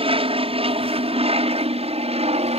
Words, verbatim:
(no speech)